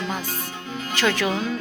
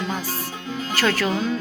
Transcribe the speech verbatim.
olmaz. Çocuğun